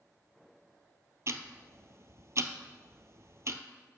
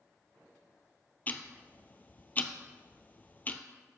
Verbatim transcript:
(no speech)